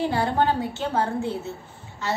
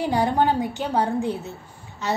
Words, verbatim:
நறுமணம் மிக்க மருந்து இது.